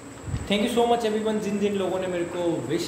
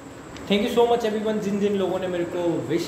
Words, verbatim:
thank you so much everyone जिन जिन लोगों ने मेरे को विश